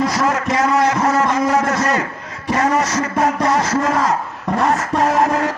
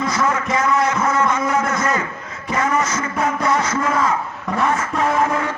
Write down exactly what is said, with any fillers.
মানুষের কেন এখনো বাংলাদেশে কেন সিদ্ধান্ত আসলো না? রাস্তায়